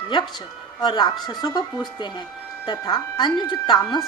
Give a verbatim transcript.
यक्ष और राक्षसों को पूजते हैं तथा अन्य जो तामस